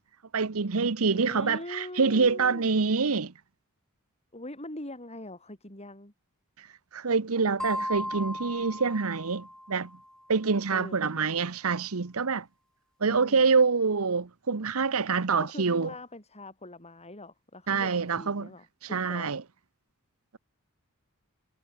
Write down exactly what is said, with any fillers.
เข้าไปกินให้ทีที่เขาอืแบบเฮๆตอนนี้ อุ้ยมันดียังไงเหรอเคยกินยังเคยกินแล้วแต่เคยกินที่เซี่ยงไฮ้แบบไปกินชาผลเออไม้ไงชาชีสก็แบบเอ้ยโอเคอยู่คุ้มค่าแก่การต่อก็คือคิวข้างล่างเป็นชาผลไม้เหรอแล้วใช่ข้างบนเป็นแล้วเขาชีสเนี่ยเหรอถูใช่กกว่า